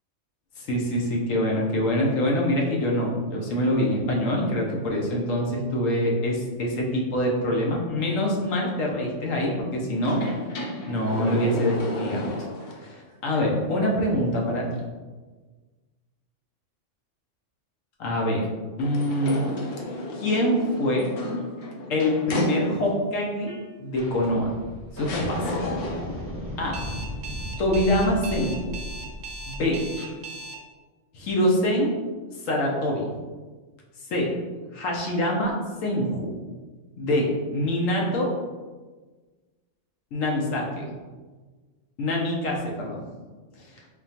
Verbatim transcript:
Sí, sí, sí, qué bueno, qué bueno, qué bueno. Mira que yo no, yo sí me lo vi en español, creo que por eso entonces tuve es, ese tipo de problema. Menos mal te reíste ahí, porque si no, no lo hubiese descubierto. A ver, una pregunta para ti. A ver, mm, ¿quién fue el primer Hokage de Konoha? Súper fácil. A. Tobirama Sen. B. Hirosen Saratobi. C. Hashirama Senju. D. Minato Namisake. Namikaze, perdón.